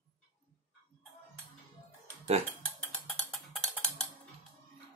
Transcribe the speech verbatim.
Nah.